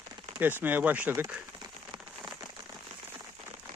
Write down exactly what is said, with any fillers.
kesmeye başladık.